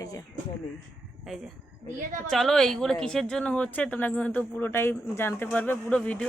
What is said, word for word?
এই যে এই যে চলো এইগুলো কিসের জন্য হচ্ছে তোমরা কিন্তু পুরোটাই জানতে পারবে, পুরো ভিডিও